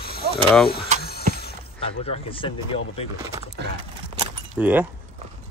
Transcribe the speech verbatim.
Oh. Dad, what do you reckon sending you on the big one? Yeah.